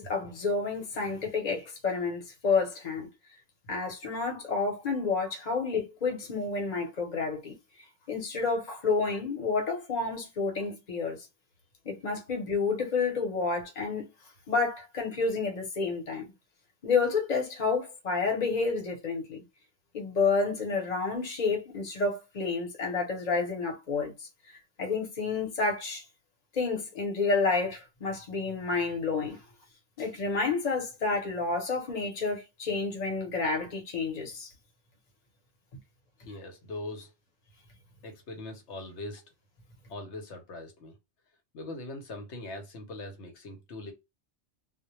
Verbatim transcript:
observing scientific experiments firsthand. Astronauts often watch how liquids move in microgravity. Instead of flowing, water forms floating spheres. It must be beautiful to watch and but confusing at the same time. They also test how fire behaves differently. It burns in a round shape instead of flames, and that is rising upwards. I think seeing such things in real life must be mind blowing. It reminds us that laws of nature change when gravity changes. Yes, those experiments always always surprised me because even something as simple as mixing two liquids